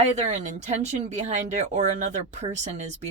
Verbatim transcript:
either an intention behind it or another person is behind